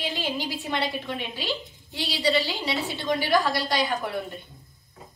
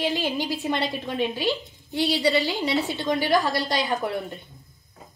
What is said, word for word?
ಎಣ್ಣೆ ಬಿಸಿ ಮಾಡಕ್ಕೆ ಇಟ್ಕೊಂಡೇನ್ರಿ. ಈಗ ಇದರಲ್ಲಿ ನೆನೆಸಿಟ್ಕೊಂಡಿರೋ ಹಾಗಲಕಾಯಿ ಹಾಕೊಳ್ಳೋಣ್ರಿ.